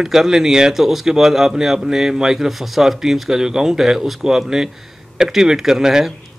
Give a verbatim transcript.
कर लेनी है तो उसके बाद आपने अपने माइक्रोसॉफ्ट टीम्स का जो अकाउंट है उसको आपने एक्टिवेट करना है।